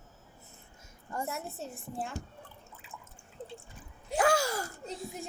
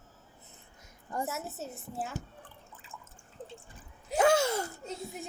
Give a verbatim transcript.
Sen de seviyorsun ya. İkisi